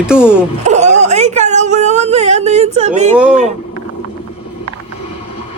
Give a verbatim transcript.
Ito. Oo, eh, kala mo naman may ano yun sabihin. Oo.